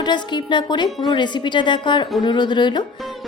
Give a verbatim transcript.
ভিডিওটা স্কিপ না করে পুরো রেসিপিটা দেখার অনুরোধ রইল।